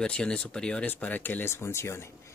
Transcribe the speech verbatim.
versiones superiores para que les funcione.